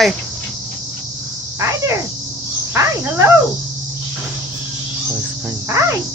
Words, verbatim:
Hi. Hi there. Hi, hello. Hi.